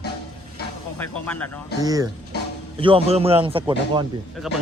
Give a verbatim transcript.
ของใครของมันแหละเนาะพี่อยู่อำเภอเมืองสกลนครพี่